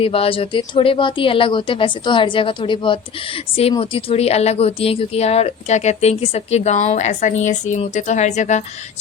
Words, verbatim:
रिवाज होते हैं थोड़े बहुत ही अलग होते हैं। वैसे तो हर जगह थोड़ी बहुत सेम होती, थोड़ी अलग होती हैं, क्योंकि यार क्या कहते हैं कि सबके गांव ऐसा नहीं है सेम होते, तो हर जगह